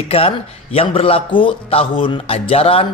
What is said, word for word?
yang berlaku tahun ajaran